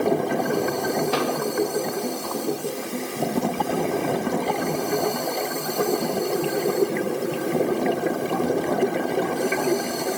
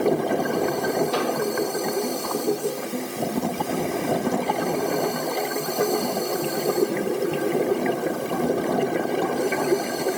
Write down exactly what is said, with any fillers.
(no speech)